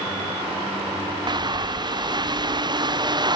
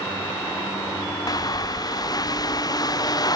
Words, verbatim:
(no speech)